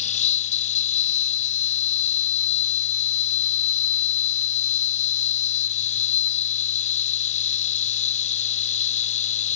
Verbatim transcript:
(no speech)